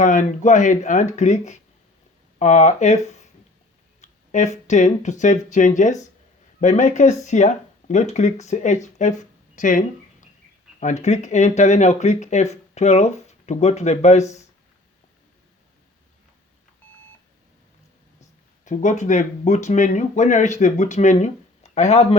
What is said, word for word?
can go ahead and click uh, F F ten to save changes. By my case here, I'm going to click F ten and click enter, then I'll click F twelve to go to the bus to go to the boot menu. When I reach the boot menu, I have my